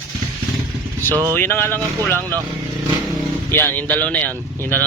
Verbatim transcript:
So yun na nga lang ang kulang, no. Yan, yung dalawa na yan, yung dalawa